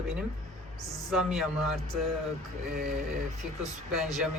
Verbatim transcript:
benim Zamya mı artık, e, Ficus Benjamin